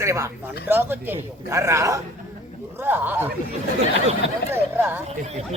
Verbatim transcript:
தெரியுமா? நன்றாக தெரியும்.